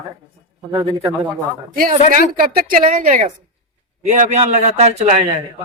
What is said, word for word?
पंद्रह दिन के अंदर। ये अभियान कब तक चलाया जाएगा? ये अभियान लगातार चलाया जाएगा।